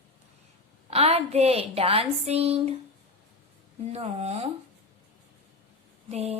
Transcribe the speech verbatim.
Are they dancing? No, they